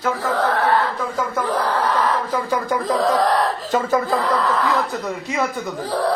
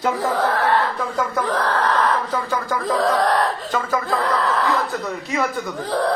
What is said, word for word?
চল চল চল চল চল চল চল চল চল চল চল চল চল চল চল চল কি হচ্ছে তোদের কি হচ্ছে তোদের